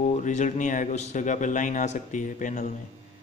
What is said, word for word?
Result नहीं आएगा, उस जगह पे लाइन आ सकती है पैनल में।